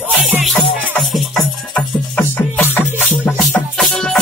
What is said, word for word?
(no speech)